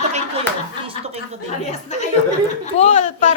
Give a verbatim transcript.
Tukin ko yun. Please, tukin ko din. Yes, na kayo. Po, para